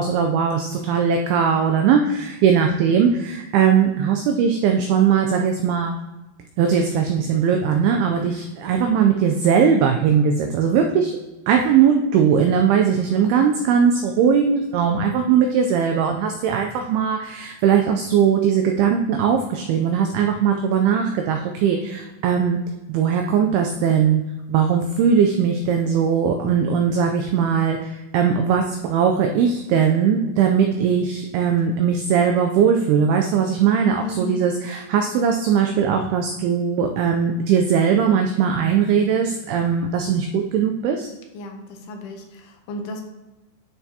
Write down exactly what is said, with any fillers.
oder wow, das ist total lecker oder ne, je nachdem. Ähm, hast du dich denn schon mal, sag jetzt mal, hört sich jetzt vielleicht ein bisschen blöd an, ne, aber dich einfach mal mit dir selber hingesetzt, also wirklich einfach nur du, in einem, weiß ich nicht, in einem ganz, ganz ruhigen Raum, einfach nur mit dir selber und hast dir einfach mal vielleicht auch so diese Gedanken aufgeschrieben und hast einfach mal drüber nachgedacht, okay, ähm, woher kommt das denn? Warum fühle ich mich denn so? Und, und sage ich mal, ähm, was brauche ich denn, damit ich ähm, mich selber wohlfühle? Weißt du, was ich meine? Auch so dieses, hast du das zum Beispiel auch, dass du ähm, dir selber manchmal einredest, ähm, dass du nicht gut genug bist? Ja, das habe ich. Und das